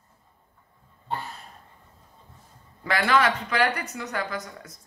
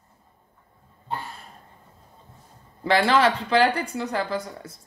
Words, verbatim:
Bah non, appuie pas la tête, sinon ça va pas se...